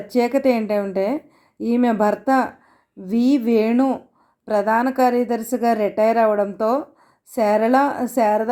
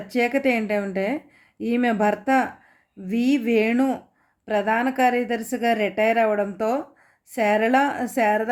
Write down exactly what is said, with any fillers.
ప్రత్యేకత ఏంటంటే ఈమె భర్త వి వేణు ప్రధాన కార్యదర్శిగా రిటైర్ అవడంతో శారళ శారద